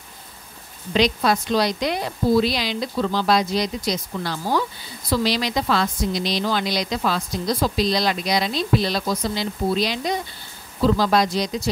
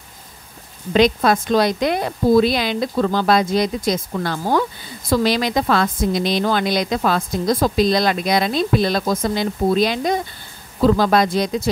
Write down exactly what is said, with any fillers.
బ్రేక్ఫాస్ట్లో అయితే పూరి అండ్ కుర్మా బాజీ అయితే చేసుకున్నాము. సో మేమైతే ఫాస్టింగ్, నేను అనిల్ అయితే ఫాస్టింగ్. సో పిల్లలు అడిగారని పిల్లల కోసం నేను పూరి అండ్ కుర్మా బాజీ అయితే